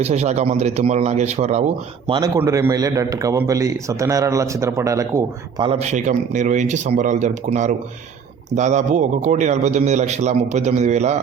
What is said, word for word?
విద్యాశాఖ మంత్రి Tummala Nageswararao, Manakondur MLA doctor Kavampalli సత్యనారాయణల చిత్రపటాలకు పాలాభిషేకం నిర్వహించి సంబరాలు జరుపుకున్నారు. దాదాపు ఒక కోటి నలభై తొమ్మిది లక్షల ముప్పై తొమ్మిది వేల